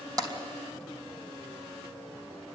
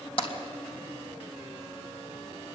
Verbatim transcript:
(no speech)